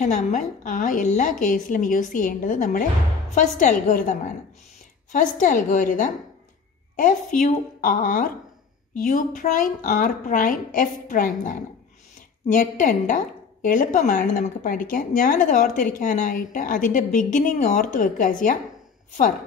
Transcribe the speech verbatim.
നമ്മൾ ആ എല്ലാ കേസിലും യൂസ് ചെയ്യേണ്ടത് നമ്മുടെ first അൽഗോരിതമാണ്. First algorithm F you are you prime R prime F prime എന്നാണ്. ഞെട്ടേണ്ട, എളുപ്പമാണ് നമുക്ക് പഠിക്കാൻ. ഞാനത് ഓർത്തിരിക്കാനായിട്ട് അതിൻ്റെ ബിഗിനിങ് ഓർത്ത് വെക്കുക ചെയ്യുക, ഫർ.